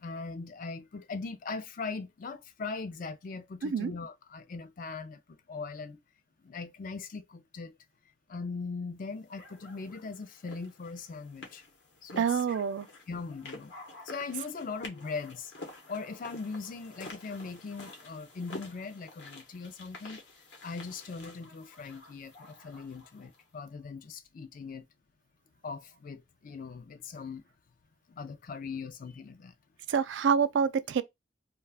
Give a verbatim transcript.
and I put a deep. I fried, not fry exactly. I put it in Mhm. a uh, in a pan. I put oil and like nicely cooked it, and then I put it, made it as a filling for a sandwich. So it's Oh. yum, you know. So I use a lot of breads, or if I'm using, like if I'm making uh, Indian bread, like a roti or something, I just turn it into a Frankie. I put a filling into it rather than just eating it off with, you know, with some other curry or something like that. So how about the taste?